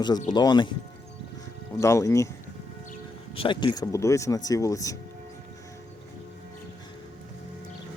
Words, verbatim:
Вже збудований вдалині. Ще кілька будується на цій вулиці.